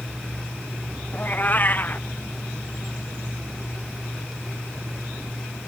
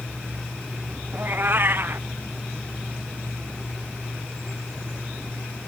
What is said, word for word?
(no speech)